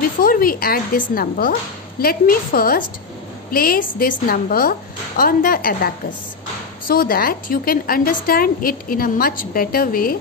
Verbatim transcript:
Before we add this number, let me first place this number on the abacus so that you can understand it in a much better way.